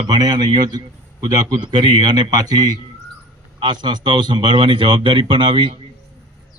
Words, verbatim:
ભણ્યા નહીં જ કુદાકુદ કરી અને પાછી આ સંસ્થાઓ સંભાળવાની જવાબદારી પણ આવી।